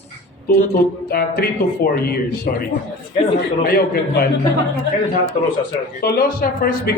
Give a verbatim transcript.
Two to uh, three to four years. Sorry. Ayaw ganban. Kailan sa Tolosa, sir? Tolosa first.